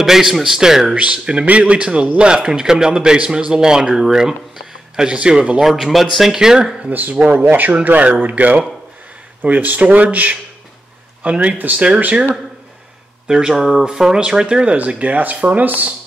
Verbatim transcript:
the basement stairs, and immediately to the left when you come down the basement is the laundry room. As you can see, we have a large mud sink here, and this is where a washer and dryer would go. Then we have storage underneath the stairs here. There's our furnace right there. That is a gas furnace.